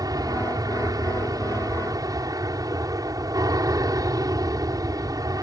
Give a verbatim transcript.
(no speech)